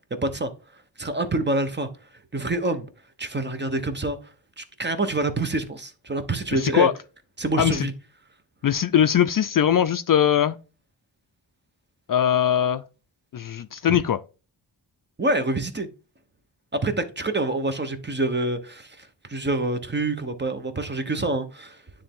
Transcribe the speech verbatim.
Y a pas de ça. Ce sera un peu le mal alpha. Le vrai homme, tu vas la regarder comme ça. Tu- carrément, tu vas la pousser, je pense. Tu vas la pousser, tu Mais vas c'est dire, Eh, quoi? c'est moi, je Ah, mais c'est- survis. le, sy- le synopsis, c'est vraiment juste euh, euh, je- Titanic, quoi. Ouais, revisiter. Après, t'as- tu connais, on va, on va changer plusieurs, euh, plusieurs euh, trucs. On va pas, on va pas changer que ça, hein.